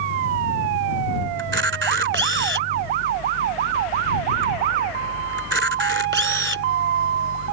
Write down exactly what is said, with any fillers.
(no speech)